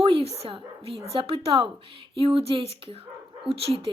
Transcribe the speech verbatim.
Заспокоївся він, запитав іудейських учителів.